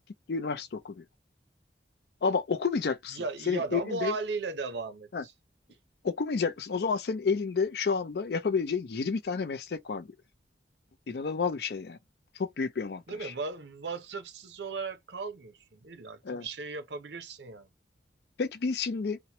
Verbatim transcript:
Git bir üniversite oku diyor. Ama okumayacak mısın? Ya, senin ya da elinde, bu haliyle devam et. He, okumayacak mısın? O zaman senin elinde şu anda yapabileceğin yirmi tane meslek var diyor. İnanılmaz bir şey yani. Çok büyük bir avantaj. Değil mi? Vasıfsız olarak kalmıyorsun. İlla ki evet. Bir şey yapabilirsin yani. Peki biz şimdi